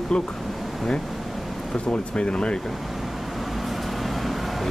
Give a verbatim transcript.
Look, eh? First of all, it's made in America.